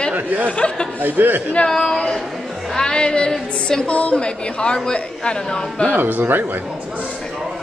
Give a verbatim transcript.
Yes, I did. No, I did it simple, maybe hard way. I don't know. But no, it was the right way.